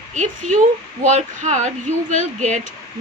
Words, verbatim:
If you work hard, you will get